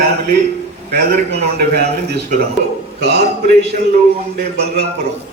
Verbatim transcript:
Family పేదరికంలో ఉండే ఫ్యామిలీని తీసుకురాము. కార్పొరేషన్ లో ఉండే బలరాంపురం